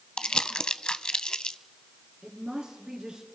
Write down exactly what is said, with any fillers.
It must be just